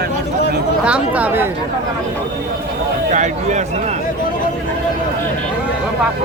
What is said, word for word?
দাম চাবে আইডিয়া আছে না।